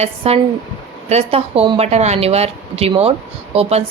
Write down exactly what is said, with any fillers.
Press and press the home button on your remote. Open